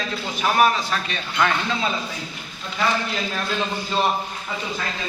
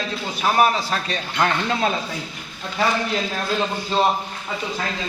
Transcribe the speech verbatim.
जेको सामान असांखे हाणे हिन महिल ताईं अठारहनि ॾींहंनि में अवेलेबल थियो आहे अचो साईं जन